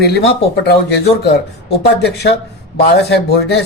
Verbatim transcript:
निलिमा पोपटराव जेजूरकर, उपाध्यक्ष बाळासाहेब भोजने,